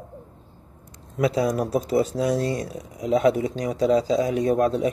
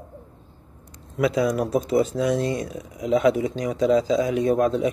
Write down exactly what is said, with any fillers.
متى نظفت أسناني؟ الأحد والاثنين والثلاثاء أهلي وبعد الأكل.